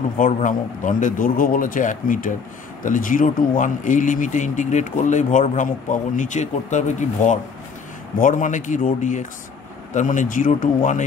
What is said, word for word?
ভরভ্রামক, দণ্ডের দৈর্ঘ্য বলেছে এক মিটার, তাহলে জিরো টু ওয়ান এই লিমিটে ইন্টিগ্রেট করলেই ভরভ্রামক পাবো। নিচে করতে হবে কি ভর, ভর মানে কি রো ডিএক্স, তার মানে জিরো টু ওয়ান